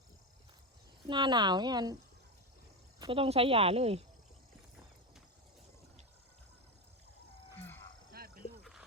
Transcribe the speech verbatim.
หน้าหนาวเนี่ยก็ต้องใช้ยาเลย